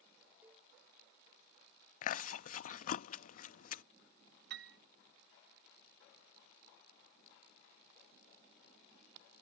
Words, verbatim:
(no speech)